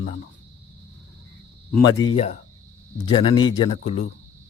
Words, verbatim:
ఉన్నాను. మదీయ జననీ జనకులు